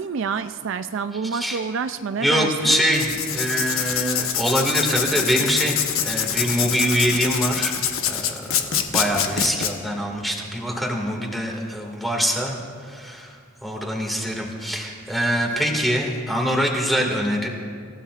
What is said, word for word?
ya istersen bulmakla uğraşma. Ne Yok dersin? şey e, olabilir tabii de benim şey e, benim Mubi üyeliğim var. E, bayağı eski yerden almıştım. Bir bakarım Mubi'de e, varsa oradan izlerim. E, peki Anora güzel öneri.